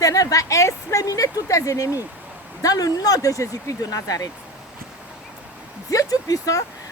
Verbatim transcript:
Seigneur va exterminer tous tes ennemis dans le nom de Jésus-Christ de Nazareth. Dieu Tout-Puissant